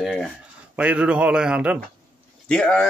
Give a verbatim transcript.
Det... Vad är det du har i handen? Det är